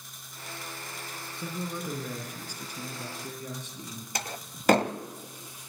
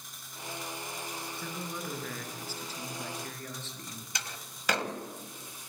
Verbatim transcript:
Several other rarities became by curiosity.